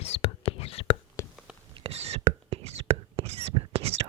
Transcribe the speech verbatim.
spooky, spooky, spooky, spooky, spooky stories.